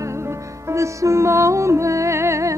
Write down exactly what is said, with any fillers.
this moment.